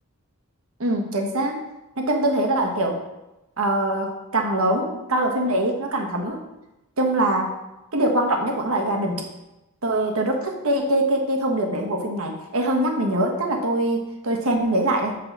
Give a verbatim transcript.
Ừ, chính xác. Nói chung tôi thấy là kiểu ờ, càng lớn coi bộ phim đấy nó càng thấm. Chung là cái điều quan trọng nhất vẫn là gia đình. Tôi tôi rất thích cái cái cái cái thông điệp đấy của bộ phim này. Ê, thôi nhắc mình nhớ chắc là tôi tôi xem phim đấy lại đây.